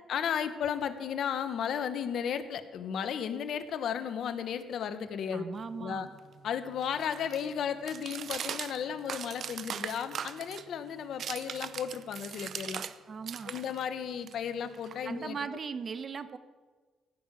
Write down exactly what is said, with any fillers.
ஆனா, இப்போலாம் பார்த்தீங்கன்னா, மழை வந்து இந்த நேரத்துல மழை எந்த நேரத்துல வரணுமோ, அந்த நேரத்துல வரது கிடையாது ஆமாமா. பார்த்தீங்களா? அதுக்கு மாறாக வெயில் காலத்துல திடீர்னு பார்த்தீங்கன்னா, நல்லா ஒரு மழை பெஞ்சிருது. ஆம் அந்த நேரத்துல வந்து நம்ம பயிர்லாம் போட்டுருப்பாங்க சில பேர்லாம். ஆமா. இந்த மாரி பயிர்லாம் போட்டா இந்த அந்த மாதிரி நெல்லுலாம் போ